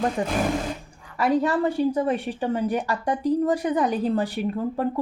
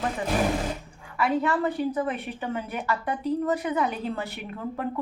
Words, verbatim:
बसत नाही. आणि ह्या मशीनचं वैशिष्ट्य म्हणजे आता तीन वर्ष झाले ही मशीन घेऊन, पण